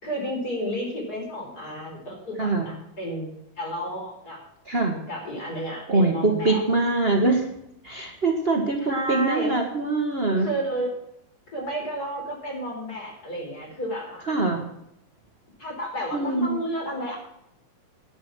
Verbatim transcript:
คือจริงๆลี่คิดไว้สองอันก็คือแบบอ่ะค่ะเป็นกระรอกกับกับค่ะอีกอันหนึงอ่ะโอ้เป็นยปุ๊กปิ๊กมอมแมมมากเป็นสัตว์ที่ปุ๊ใช่กปิ๊กน่ารักมากคือคือไม่กระรอกก็เป็นมอมแมมอะไรเงี้ยคือแบบว่าค่ะถ้าแต่แต่อืว่าถ้าต้องเลือกมอันไหน